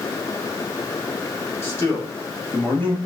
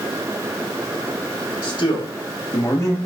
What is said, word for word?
Still, the more new